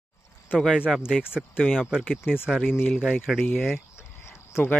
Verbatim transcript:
तो गाइस आप देख सकते हो यहाँ पर कितनी सारी नीलगाय खड़ी है। तो गाइस